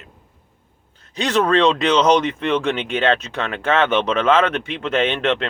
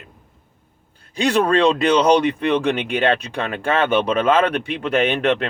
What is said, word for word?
He's a real deal, Holyfield gonna get at you kind of guy, though. But a lot of the people that end up in